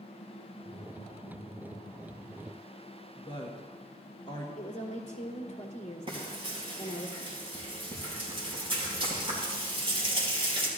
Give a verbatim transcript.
But are It was only two and twenty years ago when I was